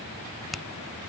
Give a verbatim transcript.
(no speech)